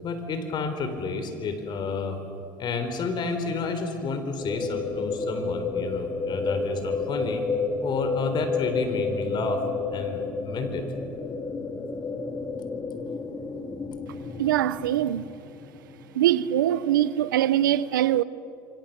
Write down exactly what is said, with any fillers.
but it can't replace it. Uh, and sometimes, you know, I just want to say some to someone, you know, uh, that is not funny or uh, that really made me laugh and meant it. Yeah, same. We don't need to eliminate alone.